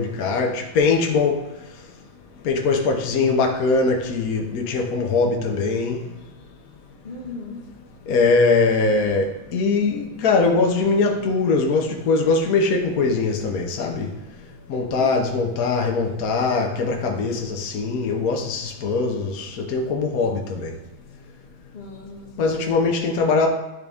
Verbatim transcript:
de kart, paintball, paintball é um esportezinho bacana que eu tinha como hobby também. Uhum. É, e, cara, eu gosto de miniaturas, gosto de coisas, gosto de mexer com coisinhas também, sabe? Montar, desmontar, remontar, quebra-cabeças assim, eu gosto desses puzzles, eu tenho como hobby também. Uhum. Mas ultimamente tem trabalhado